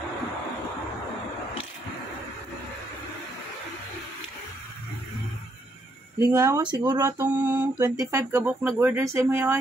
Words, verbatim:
Lingawa siguro atong twenty-five kabuk nag-order sa imo.